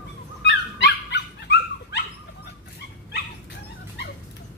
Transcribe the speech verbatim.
(no speech)